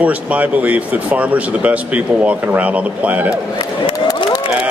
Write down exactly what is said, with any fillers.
Forced my belief that farmers are the best people walking around on the planet.